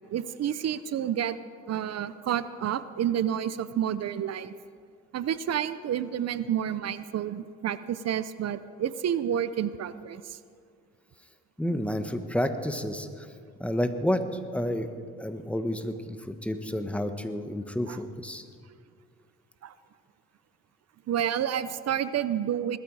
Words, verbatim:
It's easy to get uh, caught up in the noise of modern life. I've been trying to implement more mindful practices, but it's a work in progress. Mm, mindful practices. Uh, like what? I am always looking for tips on how to improve focus. Well, I've started doing